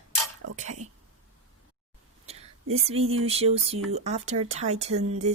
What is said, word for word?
Okay. This video shows you after tighten this